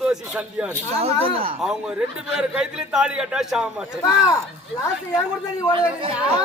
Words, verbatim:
தோசி சந்தியாரு அவங்க ரெண்டு பேரும் கைத்திலே தாலி கட்டா சாக மாட்டேன்.